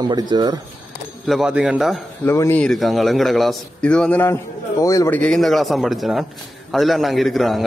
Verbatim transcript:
படிச்சவர். இல்லை பார்த்தீங்கன்னா லெவனி இருக்காங்க எங்கட கிளாஸ். இது வந்து நான் ஓஎல் படிக்க இந்த கிளாஸ் தான் படித்தேன் நான். அதில் நாங்கள் இருக்கிறாங்க.